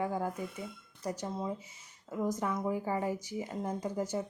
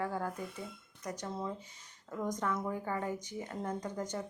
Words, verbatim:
घरात येते, त्याच्यामुळे रोज रांगोळी काढायची आणि नंतर त्याच्यावर